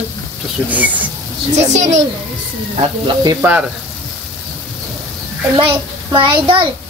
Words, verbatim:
Seasoning. At black pepper. And my, my idol,